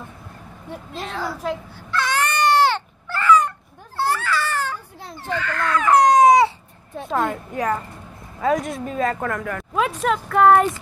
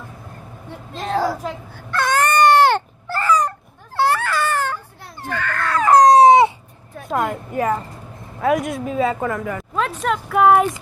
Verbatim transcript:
This is gonna take. Sorry, yeah. I'll just be back when I'm done. What's up, guys?